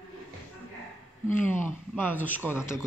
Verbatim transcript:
No, bardzo szkoda tego.